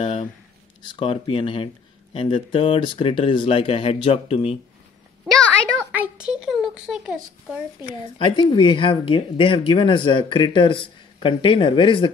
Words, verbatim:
uh, scorpion head. And the third critter is like a hedgehog to me. No, I don't. I think it looks like a scorpion. I think we have. They have given us a critters container. Where is the